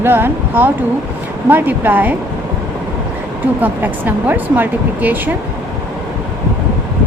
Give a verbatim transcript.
learn how to multiply two complex numbers, multiplication